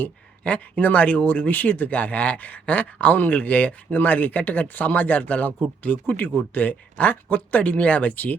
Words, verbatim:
இந்த மாதிரி ஒரு விஷயத்துக்காக அவங்களுக்கு இந்த மாதிரி கெட்ட கெட்ட சமாச்சாரத்தெல்லாம் கொடுத்து கூட்டி கொடுத்து கொத்தடிமையாக வச்சு